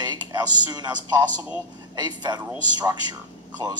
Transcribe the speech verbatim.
take, as soon as possible, a federal structure, close